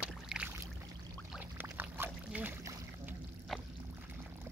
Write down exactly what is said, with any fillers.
Yeah.